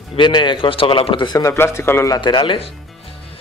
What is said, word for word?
Viene esto con la protección de plástico a los laterales.